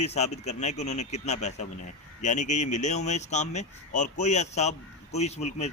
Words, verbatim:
साबित करना है कि उन्होंने कितना पैसा बनाया, यानी कि ये मिले हुए हैं इस काम में। और कोई साहब कोई इस मुल्क में